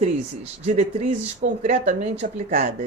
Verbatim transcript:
diretrizes, diretrizes concretamente aplicadas.